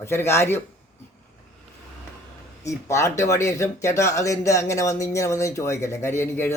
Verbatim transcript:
പക്ഷെ ഒരു കാര്യം, ഈ പാട്ട് പാടിയ ശേഷം ചേട്ടാ അതെന്ത് അങ്ങനെ വന്ന് ഇങ്ങനെ വന്ന് ചോദിക്കല്ലേ. കാര്യം എനിക്ക്